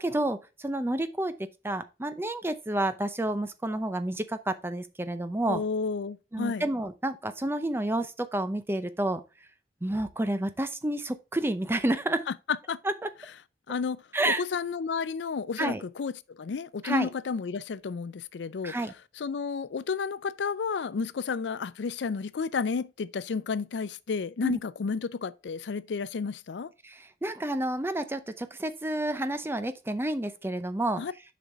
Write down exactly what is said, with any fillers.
けど、その乗り越えてきた、ま、年月は多少息子の方が短かったですけれども、おお、うん、はい。でもなんかその日の様子とかを見ていると、もうこれ私にそっくりみたいな。あの、お子さんの周りのおそらはい。くコーチとかね、大人はい。の方もいらっしゃると思うんですけれど、はい。その大人の方は息子さんが、あ、プレッシャー乗り越えたねって言った瞬間に対して、うん。何かコメントとかってされていらっしゃいました？なんかあの、まだちょっと直接話はできてないんですけれども、はい。